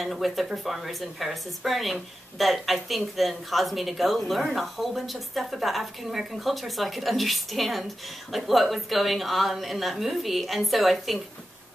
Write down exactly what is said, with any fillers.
and with the performers in Paris is Burning that I think then caused me to go learn a whole bunch of stuff about African American culture so I could understand like what was going on in that movie. And so I think